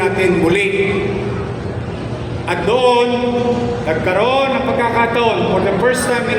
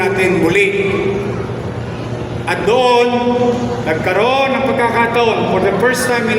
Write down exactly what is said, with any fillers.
natin muli. At doon, nagkaroon ng pagkakataon for the first time in